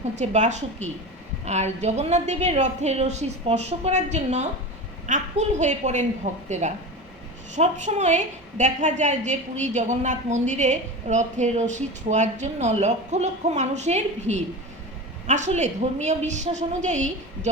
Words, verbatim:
হচ্ছে বাসুকি। আর জগন্নাথ দেবের রথের রশি স্পর্শ করার জন্য আকুল হয়ে পড়েন ভক্তেরা। সব সময় দেখা যায় যে পুরী জগন্নাথ মন্দিরে রথের রশি ছোঁয়ার জন্য লক্ষ লক্ষ মানুষের ভিড়। আসলে ধর্মীয় বিশ্বাস অনুযায়ী